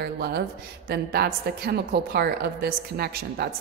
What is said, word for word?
love, then that's the chemical part of this connection. That's